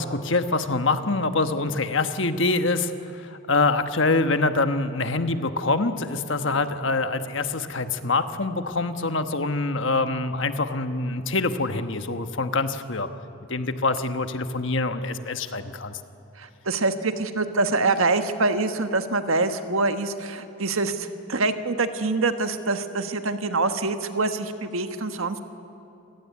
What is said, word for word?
diskutiert, was wir machen, aber so unsere erste Idee ist, äh, aktuell, wenn er dann ein Handy bekommt, ist, dass er halt äh, als erstes kein Smartphone bekommt, sondern so ein ähm, einfach ein Telefonhandy, so von ganz früher, mit dem du quasi nur telefonieren und S M S schreiben kannst. Das heißt wirklich nur, dass er erreichbar ist und dass man weiß, wo er ist. Dieses Tracken der Kinder, dass, dass, dass ihr dann genau seht, wo er sich bewegt und sonst